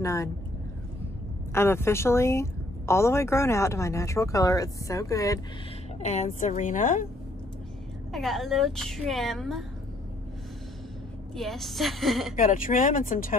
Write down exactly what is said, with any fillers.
None. I'm officially all the way grown out to my natural color. It's so good. And Serena, I got a little trim. Yes. Got a trim and some tone.